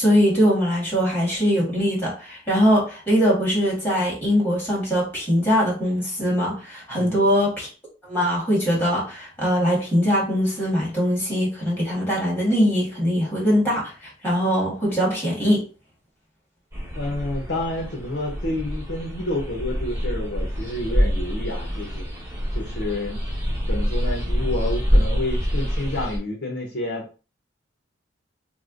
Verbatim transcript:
所以对我们来说还是有利的。然后 Lidl 不是在英国算比较平价的公司嘛，很多平人嘛会觉得，呃，来平价公司买东西，可能给他们带来的利益肯定也会更大，然后会比较便宜。嗯，当然，怎么说？对于跟一楼合作这个事儿，我其实有点犹豫啊，就是就是怎么说呢？以我可能会更倾向于跟那些